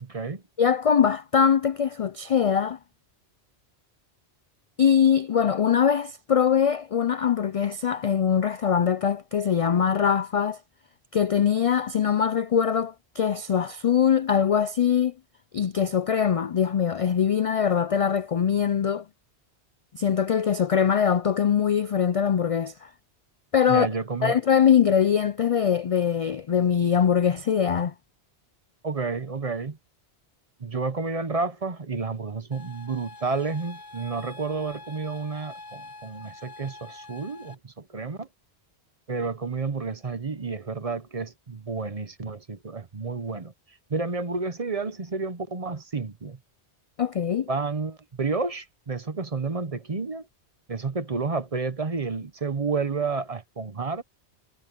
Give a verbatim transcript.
Ok. ya con bastante queso cheddar. Y bueno, una vez probé una hamburguesa en un restaurante acá que se llama Rafa's, que tenía, si no mal recuerdo, queso azul, algo así, y queso crema. Dios mío, es divina, de verdad te la recomiendo. Siento que el queso crema le da un toque muy diferente a la hamburguesa. Pero Mira, yo está comí. dentro de mis ingredientes de, de, de mi hamburguesa ideal. Ok, ok. Yo he comido en Rafa y las hamburguesas son brutales. No recuerdo haber comido una con, con ese queso azul o queso crema, pero he comido hamburguesas allí y es verdad que es buenísimo el sitio, es muy bueno. Mira, mi hamburguesa ideal sí sería un poco más simple. Ok. Pan brioche, de esos que son de mantequilla, de esos que tú los aprietas y él se vuelve a, a esponjar.